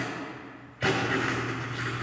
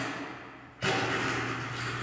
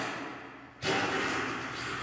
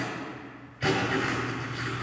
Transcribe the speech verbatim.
(no speech)